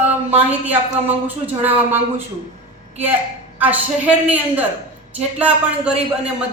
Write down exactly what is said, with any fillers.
માહિતી આપવા માંગુ છું, જણાવવા માંગુ છું કે આ શહેરની અંદર જેટલા પણ ગરીબ અને